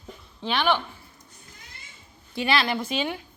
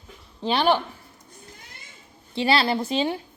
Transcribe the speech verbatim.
ยังลูกกินน้ำแม่บุษิน